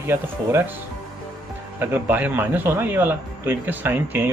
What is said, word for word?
या तो four x, अगर बाहर माइनस हो ना ये वाला तो इनके साइन चेंज